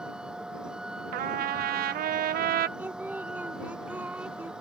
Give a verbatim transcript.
(no speech)